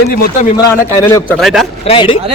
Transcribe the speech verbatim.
మొత్తం ఇమ్రాన్ అన్న కైనలే చెప్తాడు రైటా?